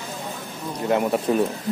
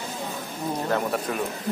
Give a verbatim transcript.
Kita muter dulu.